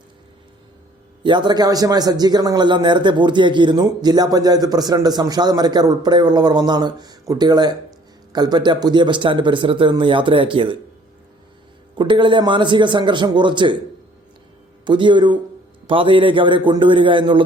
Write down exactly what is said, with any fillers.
യാത്രയ്ക്ക് ആവശ്യമായ സജ്ജീകരണങ്ങളെല്ലാം നേരത്തെ പൂർത്തിയാക്കിയിരുന്നു. ജില്ലാ പഞ്ചായത്ത് പ്രസിഡന്റ് സംഷാദ് മരക്കാർ ഉൾപ്പെടെയുള്ളവർ വന്നാണ് കുട്ടികളെ കൽപ്പറ്റ പുതിയ ബസ് സ്റ്റാൻഡ് പരിസരത്ത് നിന്ന് യാത്രയാക്കിയത്. കുട്ടികളിലെ മാനസിക സംഘർഷം കുറച്ച് പുതിയൊരു പാതയിലേക്ക് അവരെ കൊണ്ടുവരിക എന്നുള്ളത്